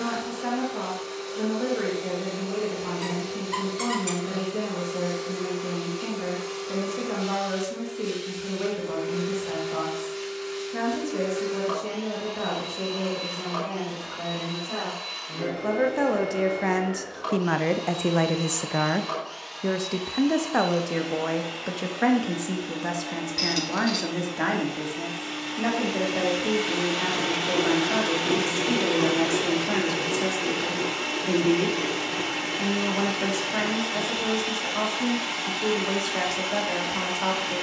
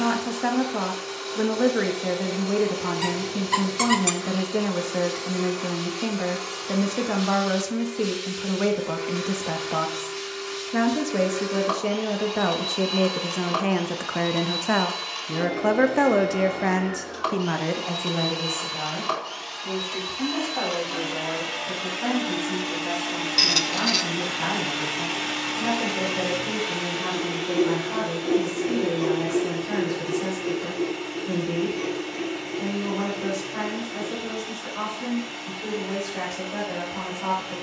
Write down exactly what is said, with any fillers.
Not till seven o'clock, when a livery servant who waited upon him came to inform him that his dinner was served in the infirmary chamber, that Mr. Dunbar rose from his seat, and put away the book in the dispatch box. Round his waist he wore the chamois leather belt which he had made with his own hands at the Clarendon Hotel. "You're a clever fellow, dear friend," he muttered, as he lighted his cigar. "You're a stupendous fellow, dear boy, but your friend conceived your best friend's clairvoyance in this diamond business. Inevitable though it be for you now to enjoy unhelped, it is speedily the next imperative necessity." "Indeed." "And for one of those friends, I suppose, Mister Austin?" A blue voice answered up there upon his opposite